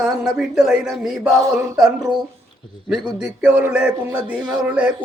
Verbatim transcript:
అన్న బిడ్డలైన మీ బావలు తండ్రు మీకు దిక్కెవరు లేకున్న దీమెవరు లేకు